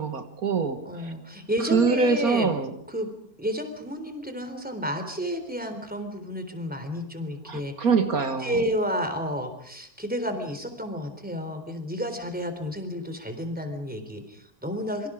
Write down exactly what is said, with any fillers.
것 같고 어. 예전에 그래서 그 예전 부모님들은 항상 맞이에 대한 그런 부분을 좀 많이 좀 이렇게 그러니까요. 기대와 어 기대감이 있었던 것 같아요. 그래서 "네가 잘해야 동생들도 잘 된다."는 얘기 너무나